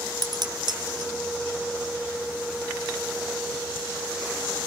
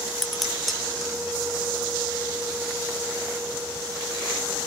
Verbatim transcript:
(no speech)